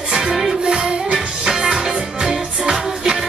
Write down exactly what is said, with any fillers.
Screaming.